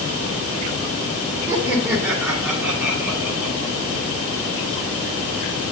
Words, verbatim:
(no speech)